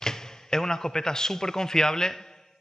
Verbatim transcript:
Es una escopeta súper confiable